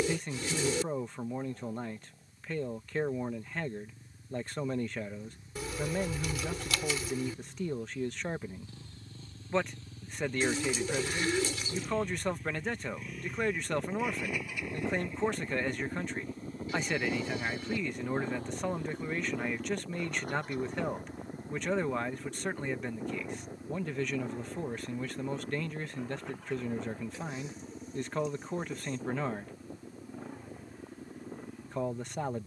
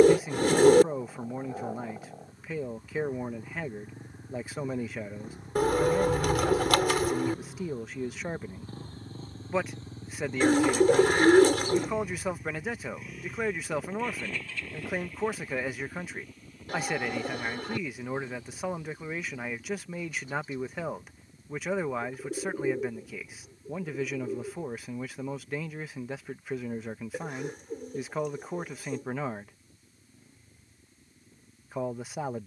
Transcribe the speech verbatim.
pacing to and fro from morning till night, pale, careworn, and haggard, like so many shadows, the men whom justice holds beneath the steel she is sharpening. "But," said the irritated president, "you've called yourself Benedetto, declared yourself an orphan, and claimed Corsica as your country." I said anything I pleased in order that the solemn declaration I have just made should not be withheld, which otherwise would certainly have been the case. One division of La Force in which the most dangerous and desperate prisoners are confined is called the Court of Saint Bernard, called the Salad